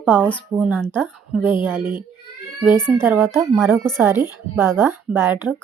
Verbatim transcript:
పావు స్పూన్ అంతా వేయాలి. వేసిన తర్వాత మరొకసారి బాగా బ్యాటర్